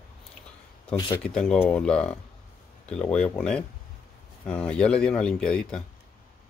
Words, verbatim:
Entonces aquí tengo la que la voy a poner. Uh, ya le di una limpiadita.